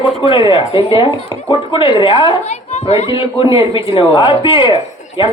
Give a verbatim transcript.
కొట్టుకునేది ఏంటి కొట్టుకునేదిరా ప్రజలకు నేర్పించినావు అది